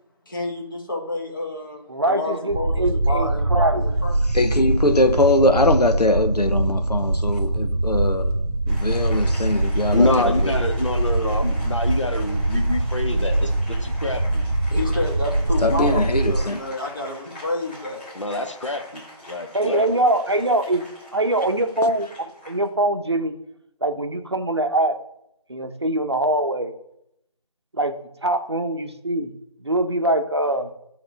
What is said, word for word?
Can you disobey uh, righteousness in Christ? Hey, can you put that poll up? I don't got that update on my phone, so if uh, Vail is saying if y'all no, like you gotta no no no no, nah, you gotta re- rephrase that. It's, it's scrappy. He said that's too Stop being a hater, son. I gotta rephrase that. No, that's scrappy. Like, hey, hey yo, hey yo, if, hey yo, on your phone, on your phone, Jimmy. Like when you come on the app, and you see you in the hallway, like the top room you see, do it be like uh